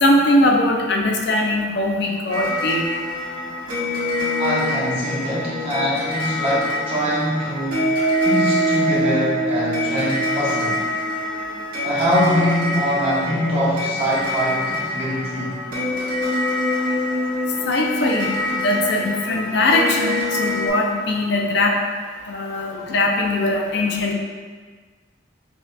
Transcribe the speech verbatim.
Something about understanding how we got there. I can see that, and it's like trying to piece together a giant puzzle. I have been on a bit of sci fi kick lately. Sci-fi, that's a different direction. So, what been a grab, uh, grabbing your attention?